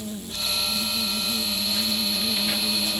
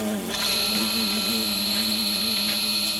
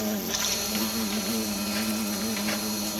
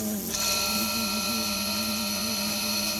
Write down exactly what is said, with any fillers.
(no speech)